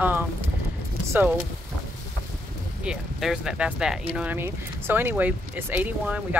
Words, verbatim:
Um, so yeah, there's that. That's that. You know what I mean? So anyway, it's eighty-one. We got